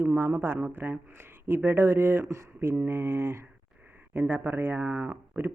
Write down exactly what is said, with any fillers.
ഉമ്മാമ്മ പറഞ്ഞു അത്രേ ഇവിടെ ഒരു പിന്നെ എന്താ പറയുക ഒരു